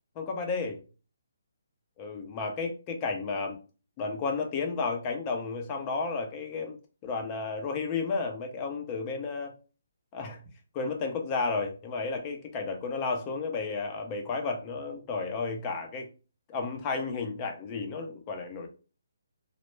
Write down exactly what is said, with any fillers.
Không có ba D. Ừ, mà cái cái cảnh mà đoàn quân nó tiến vào cái cánh đồng, xong đó là cái, cái đoàn uh, Rohirrim á, mấy cái ông từ bên uh, à, quên mất tên quốc gia rồi, nhưng mà ấy là cái cái cảnh đoàn quân nó lao xuống cái bầy uh, bầy quái vật, nó trời ơi, cả cái âm thanh hình ảnh gì nó gọi là nổi,